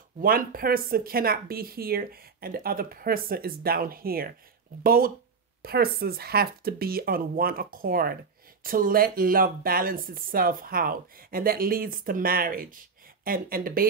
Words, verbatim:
One person cannot be here and the other person is down here. Both persons have to be on one accord to let love balance itself out. And that leads to marriage. And, and the baby